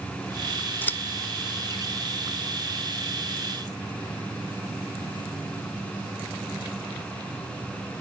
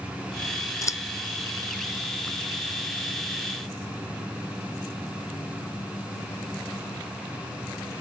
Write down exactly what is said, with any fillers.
(no speech)